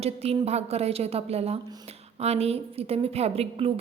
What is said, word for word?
जे तीन भाग करायचे आहेत आपल्याला आणि इथे मी फॅब्रिक ग्लू